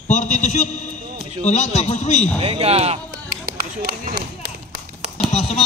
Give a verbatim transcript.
fourteen to shoot. Ulanta for three. Mega. Shooting ini. Pas